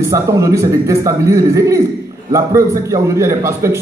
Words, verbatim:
Satan aujourd'hui, c'est de déstabiliser les églises. La preuve, c'est qu'il y a aujourd'hui des pasteurs qui